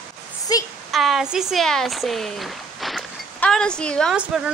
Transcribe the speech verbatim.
Sí, así se hace. Ahora sí, vamos por una